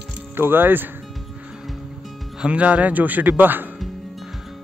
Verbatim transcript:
तो गाइस हम जा रहे हैं जोशी डिब्बा।